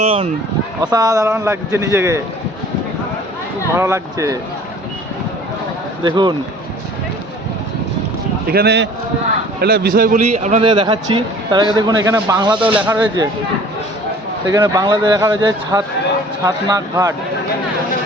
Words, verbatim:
অসাধারণ লাগছে, নিজেকে খুব ভালো লাগছে। দেখুন এখানে একটা বিষয় বলি আপনাদের দেখাচ্ছি, তার আগে দেখুন এখানে বাংলাতেও লেখা রয়েছে, এখানে বাংলাতে লেখা রয়েছে ছাতনাক ঘাট।